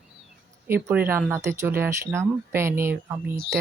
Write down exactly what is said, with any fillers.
এরপরে রান্নাতে চলে আসলাম। প্যানে আমি